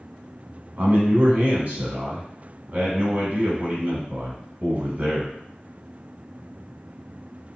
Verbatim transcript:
"I'm in your hands," said I. I had no idea of what he meant by "over there."